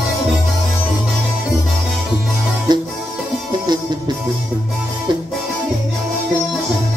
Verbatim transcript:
(no speech)